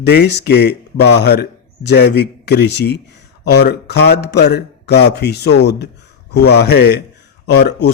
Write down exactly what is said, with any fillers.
देश के बाहर जैविक कृषि और खाद पर काफ़ी शोध हुआ है और